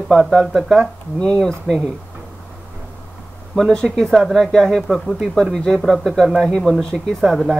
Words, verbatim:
पाताल तक का ज्ञेय उसमें है। मनुष्य की साधना क्या है? प्रकृति पर विजय प्राप्त करना ही मनुष्य की साधना है।